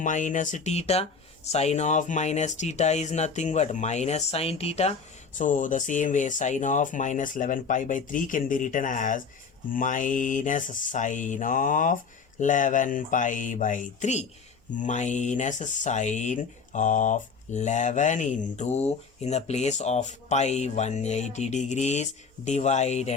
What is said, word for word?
minus theta. Sine of minus theta is nothing but minus sine theta. So the same way sine of minus eleven pi by three can be written as minus sine of eleven pi by three minus sine of eleven into, in the place of pi, one hundred eighty degrees divided